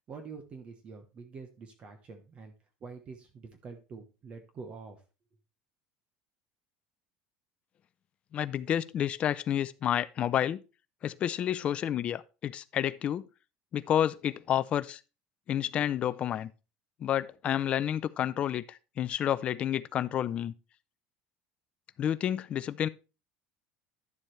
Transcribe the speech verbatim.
What do you think is your biggest distraction and why it is difficult to let go of? My biggest distraction is my mobile, especially social media. It's addictive because it offers instant dopamine, but I am learning to control it instead of letting it control me. Do you think discipline